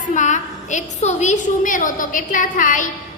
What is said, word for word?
માં એકસો વીસ ઉમેરો તો કેટલા થાય?